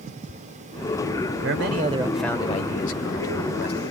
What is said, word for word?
There are many other unfounded ideas grouped among the rest of